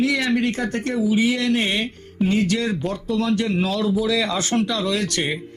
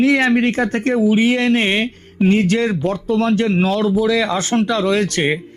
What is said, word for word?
তিনি আমেরিকা থেকে উড়িয়ে এনে নিজের বর্তমান যে নড়বড়ে আসনটা রয়েছে